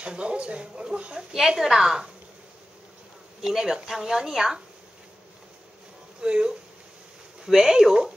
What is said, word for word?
잘 나오지? 얘들아, 니네 몇 학년이야? 왜요? 왜요?